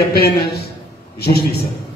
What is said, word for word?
apenas justiça.